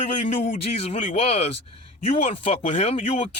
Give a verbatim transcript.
really knew who Jesus really was, you wouldn't fuck with him. You would kill